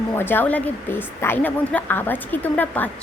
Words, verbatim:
মজাও লাগে বেশ, তাই না বন্ধুরা? আওয়াজ কি তোমরা পাচ্ছ?